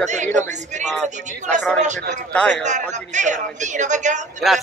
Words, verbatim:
Da Torino, bellissima la cronaca in centro città e oggi inizia veramente. Grazie.